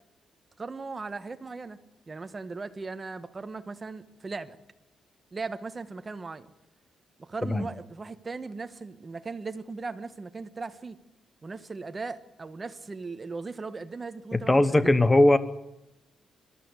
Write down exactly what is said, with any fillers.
تقارنه على حاجات معينه. يعني مثلا دلوقتي انا بقارنك مثلا في لعبك لعبك مثلا في مكان معين، بقارن واحد تاني بنفس المكان، لازم يكون بيلعب بنفس المكان اللي بتلعب فيه ونفس الاداء او نفس الوظيفه اللي هو بيقدمها لازم تكون. انت قصدك ان هو